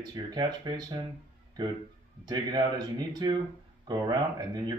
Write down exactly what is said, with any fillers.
to your catch basin, go dig it out as you need to, go around, and then you're